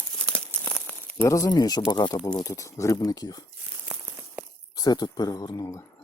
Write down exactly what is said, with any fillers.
Я розумію, що багато було тут грибників. Все тут перегорнули.